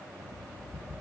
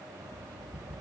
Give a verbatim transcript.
(no speech)